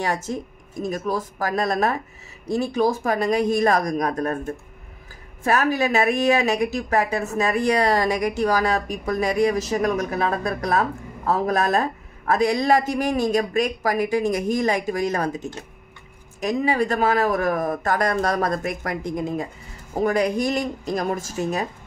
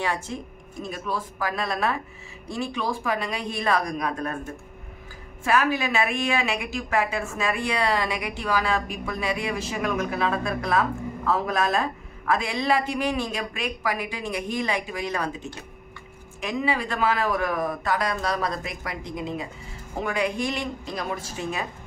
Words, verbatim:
ஆச்சு. நீங்கள் க்ளோஸ் பண்ணலைன்னா இனி க்ளோஸ் பண்ணுங்கள், ஹீல் ஆகுங்க அதுலேருந்து. ஃபேமிலியில் நிறைய நெகட்டிவ் பேட்டர்ன்ஸ், நிறைய நெகட்டிவான பீப்புள், நிறைய விஷயங்கள் உங்களுக்கு நடந்திருக்கலாம் அவங்களால. அது எல்லாத்தையுமே நீங்கள் பிரேக் பண்ணிவிட்டு நீங்கள் ஹீல் ஆகிட்டு வெளியில் வந்துட்டீங்க. என்ன விதமான ஒரு தடை இருந்தாலும் அதை பிரேக் பண்ணிட்டீங்க. நீங்கள் உங்களுடைய ஹீலிங் நீங்கள் முடிச்சிட்டீங்க.